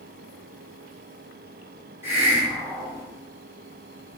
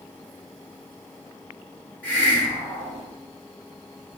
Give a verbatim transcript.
(no speech)